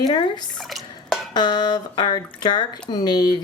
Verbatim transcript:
of our dark navy